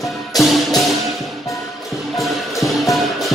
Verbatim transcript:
(no speech)